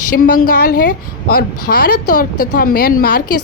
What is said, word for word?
पश्चिम बंगाल है और भारत और तथा म्यांमार के